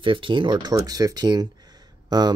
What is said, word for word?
fifteen or Torx fifteen. Um,